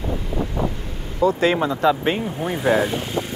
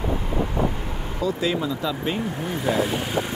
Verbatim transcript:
Voltei, mano, tá bem ruim, velho.